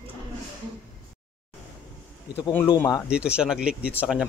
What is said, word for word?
Ito pong luma, dito siya nag-leak dito sa kanyang